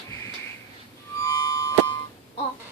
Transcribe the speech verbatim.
(no speech)